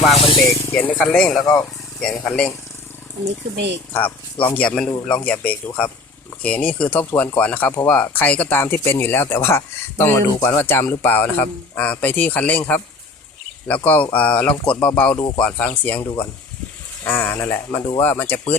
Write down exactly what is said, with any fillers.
วางบนเบรกเหยียบเป็นคันเร่งแล้วก็เหยียบเป็นคันเร่งอันนี้คือเบรกครับลองเหยียบมันดูลองเหยียบเบรกดูครับโอเคนี่คือทบทวนก่อนนะครับเพราะว่าใครก็ตามที่เป็นอยู่แล้วแต่ว่าต้องมาดูก่อนว่าจำหรือเปล่านะครับอ่าไปที่คันเร่งครับแล้วก็อ่าลองกดเบาๆดูก่อนฟังเสียงดูก่อนอ่านั่นแหละมาดูว่ามันจะปื๊ด